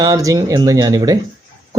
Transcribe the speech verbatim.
charging എന്ന് ഞാനിവിടെ